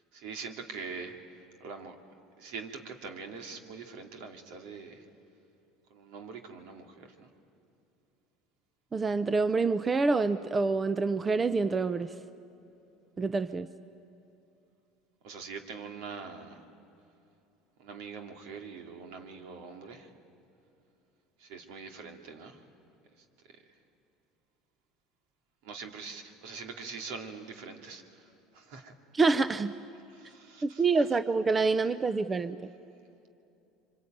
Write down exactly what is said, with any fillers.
Sí, siento que a la mo- siento que también es muy diferente la amistad de con un hombre y con una mujer, ¿no? O sea, entre hombre y mujer o, ent- o entre mujeres y entre hombres. ¿A qué te refieres? O sea, si yo tengo una, una amiga mujer y un amigo hombre, sí es muy diferente, ¿no? Este, no siempre, es- o sea, siento que sí son diferentes. Sí, o sea, como que la dinámica es diferente.